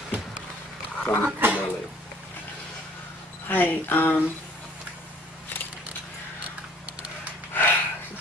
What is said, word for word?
from, from L A. Hi, um,